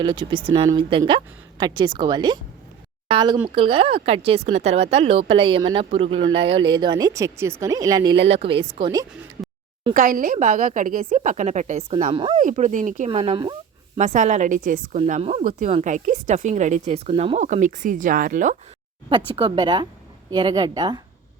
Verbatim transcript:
లో చూపిస్తున్నాను విధంగా కట్ చేసుకోవాలి. నాలుగు ముక్కలుగా కట్ చేసుకున్న తర్వాత లోపల ఏమైనా పురుగులు ఉన్నాయో లేదో అని చెక్ చేసుకొని ఇలా నీళ్ళలోకి వేసుకొని వంకాయల్ని బాగా కడిగేసి పక్కన పెట్టేసుకుందాము. ఇప్పుడు దీనికి మనము మసాలా రెడీ చేసుకుందాము. గుత్తి వంకాయకి స్టఫింగ్ రెడీ చేసుకుందాము. ఒక మిక్సీ జార్లో పచ్చి కొబ్బరి, ఎర్రగడ్డ,